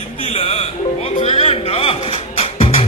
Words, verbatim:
Hindi La